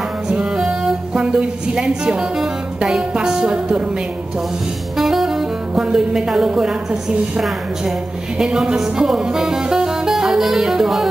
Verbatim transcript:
quando il silenzio dà il passo al tormento, quando il metallo corazza si infrange e non nasconde alle mie donne